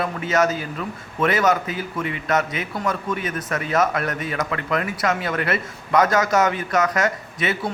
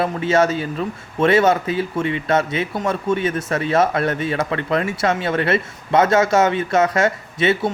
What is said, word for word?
முடியாது என்றும் ஒரே வார்த்தையில் கூறிவிட்டார். ஜெயக்குமார் கூறியது சரியா அல்லது எடப்பாடி பழனிசாமி அவர்கள் பாஜகவிற்காக ஜெயக்குமார்